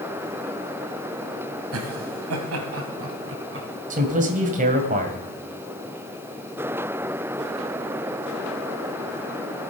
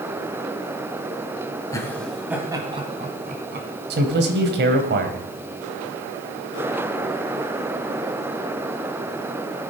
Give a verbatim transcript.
Simplicity of care required.